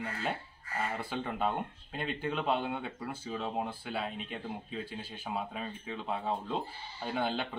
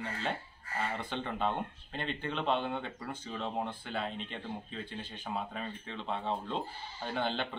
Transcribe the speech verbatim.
നല്ല റിസൾട്ട് ഉണ്ടാകും. പിന്നെ വിത്തുകൾ പാകുന്നത് എപ്പോഴും സ്യൂഡോമോണസ് ലായനിക്കകത്ത് മുക്കി വെച്ചതിന് ശേഷം മാത്രമേ വിത്തുകൾ പാകാവുള്ളൂ. അതിന് നല്ല